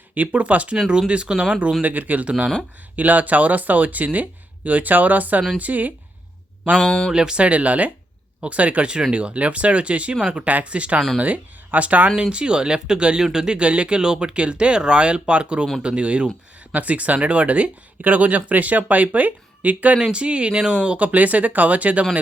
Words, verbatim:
ఇప్పుడు ఫస్ట్ నేను రూమ్ తీసుకుందామని రూమ్ దగ్గరికి వెళ్తున్నాను. ఇలా చౌరస్తా వచ్చింది. ఇగో చౌరస్తా నుంచి మనం లెఫ్ట్ సైడ్ వెళ్ళాలి. ఒకసారి ఇక్కడ చూడండి, ఇగో లెఫ్ట్ సైడ్ వచ్చేసి మనకు ట్యాక్సీ స్టాండ్ ఉన్నది. ఆ స్టాండ్ నుంచి ఇగో లెఫ్ట్ గల్లీ ఉంటుంది. గల్లీకే లోపలికి వెళ్తే రాయల్ పార్క్ రూమ్ ఉంటుంది. ఈ రూమ్ నాకు సిక్స్ హండ్రెడ్ పడ్డది. ఇక్కడ కొంచెం ఫ్రెష్ అప్ అయిపోయి ఇక్కడ నుంచి నేను ఒక ప్లేస్ అయితే కవర్ చేద్దామని